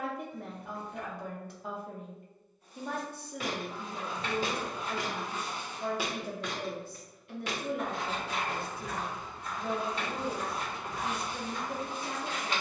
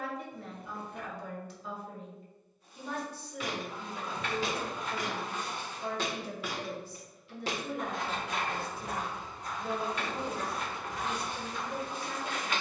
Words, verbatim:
Prophet men offer a burnt offering. He must slay either a bull, a ram, or a kid of the goats, and the two latter are first killed, though of the bulls it is permitted to sacrifice